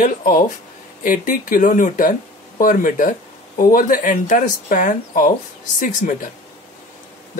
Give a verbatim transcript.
of eighty kilonewton per meter over the entire span of six meter.